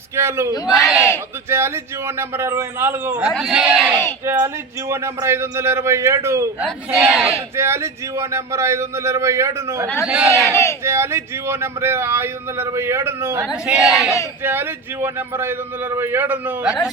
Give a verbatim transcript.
Scale రద్దు చేయాలి. GO number అరవై నాలుగు రద్దు చేయాలి. జీవో నెంబర్ ఐదు వందల ఇరవై ఏడు రద్దు చేయాలి. జీవో నెంబర్ ఐదు వందల ఇరవై ఏడును రద్దు చేయాలి. జీవో నెంబర్ ఐదు వందల ఇరవై ఏడును రద్దు చేయాలి. జీవో నెంబర్ ఐదు వందల ఇరవై ఏడును